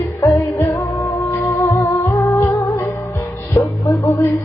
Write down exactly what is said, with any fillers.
Хай нам, щоб ми були